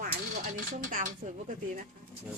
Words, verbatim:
หวานกว่าอันนี้ส้มตำสูตรปกตินะคะ